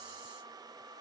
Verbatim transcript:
(no speech)